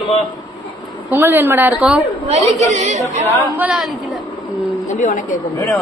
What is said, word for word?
பொங்கல் வேணுமாடா இருக்கும். தம்பி உனக்கு